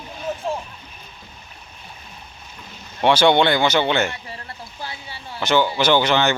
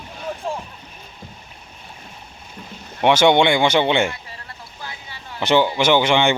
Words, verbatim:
Masuk boleh, masuk boleh. Masuk, masuk ke sungai.